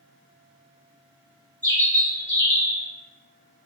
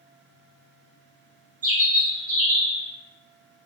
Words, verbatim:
(no speech)